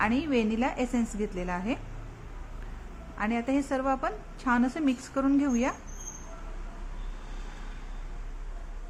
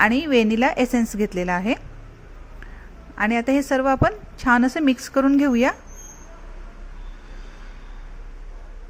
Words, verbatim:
आणि vanilla essence घेतलेला आहे। आणि आता हे सर्व आपण छान असं मिक्स करून घेऊया।